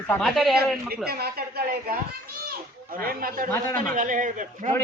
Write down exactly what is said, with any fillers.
ಮಾತಾಡಿ ಯಾರು ಹೆಣ್ಮಕ್ಳು ಮಾತಾಡ್ತಾಳೆ ಈಗ ಅವ್ರು ಏನ್ ಮಾತಾಡ್ತಾರೆ ನೀವೆಲ್ಲ ಹೇಳ್ಬೇಕು.